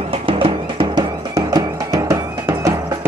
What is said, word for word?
(no speech)